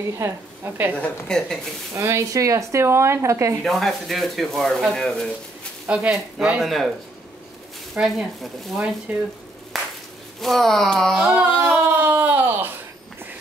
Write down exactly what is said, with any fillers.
Yeah, okay. Make sure you're still on. Okay. You don't have to do it too hard. We okay. know this. Okay. Not right? on the nose. Right here. Okay. One, two. Oh! Oh!